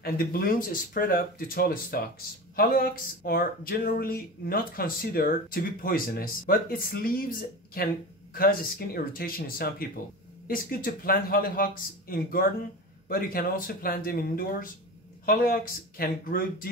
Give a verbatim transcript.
and the blooms spread up the tall stalks. Hollyhocks are generally not considered to be poisonous, but its leaves can cause skin irritation in some people. It's good to plant hollyhocks in garden, but you can also plant them indoors. Hollyhocks can grow deep